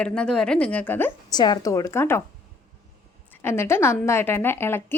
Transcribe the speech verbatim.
വരുന്നത് വരെ നിങ്ങൾക്കത് ചേർത്ത് കൊടുക്കാം കേട്ടോ. എന്നിട്ട് നന്നായിട്ട് തന്നെ ഇളക്കി